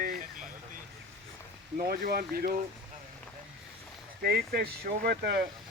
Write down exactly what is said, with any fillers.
ਨੌਜਵਾਨ ਵੀਰੋ, ਕਈ ਤੇ ਸ਼ੋਭਤ